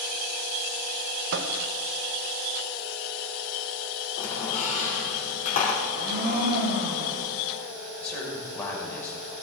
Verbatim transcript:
Certain flatness